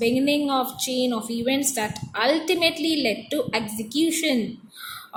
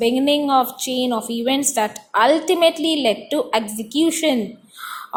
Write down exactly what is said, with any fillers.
beginning of chain of events that ultimately led to execution